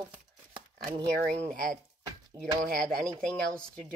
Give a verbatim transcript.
I'm hearing that you don't have anything else to do.